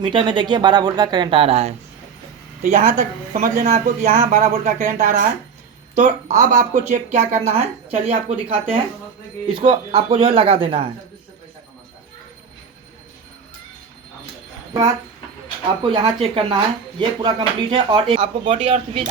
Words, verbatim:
Metre में देखिए बारह वोल्ट का करंट आ रहा है। तो यहाँ तक समझ लेना आपको कि यहाँ बारह वोल्ट का करंट आ रहा है। तो अब आपको चेक क्या करना है, चलिए आपको दिखाते हैं। इसको आपको जो है लगा देना है। बाद आपको यहाँ चेक करना है। ये पूरा कंप्लीट है और एक आपको बॉडी और स्विच